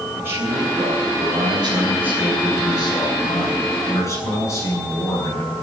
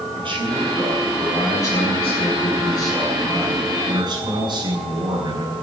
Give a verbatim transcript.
Achieve uh, the lives and understanding of Esau, not expressing more